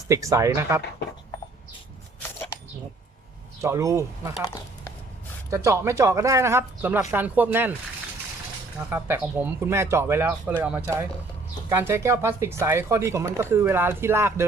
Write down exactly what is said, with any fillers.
สติกใสนะครับเจาะรูนะครับจะเจาะไม่เจาะก็ได้นะครับสำหรับการควบแน่นนะครับแต่ของผมคุณแม่เจาะไว้แล้วก็เลยเอามาใช้การใช้แก้วพลาสติกใสข้อดีของมันก็คือเวลาที่ลากเดิน